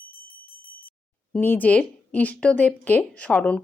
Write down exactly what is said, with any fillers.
নিজের ইষ্টদেবকে স্মরণ